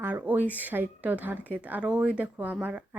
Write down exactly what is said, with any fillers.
আর ওই সাইডটাও ধান ক্ষেত। আর ওই দেখো আমার